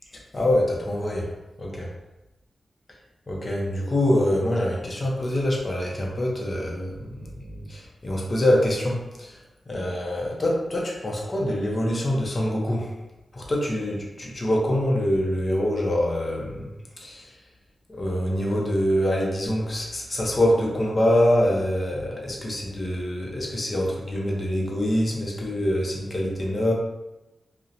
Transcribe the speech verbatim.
Ah ouais, t'as tout envoyé. Ok. Ok. Du coup, euh, moi j'avais une question à te poser. Là, je parlais avec un pote euh, et on se posait la question. Euh, toi, toi, tu penses quoi de l'évolution de Sangoku? Pour toi, tu, tu, tu vois comment le, le héros, genre, euh, euh, au niveau de, allez, disons que s- sa soif de combat, euh, est-ce que c'est de, est-ce que c'est entre guillemets de l'égoïsme, est-ce que euh, c'est une qualité noble?